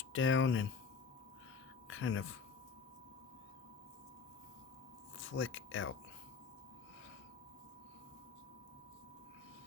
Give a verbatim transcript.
down and kind of flick out.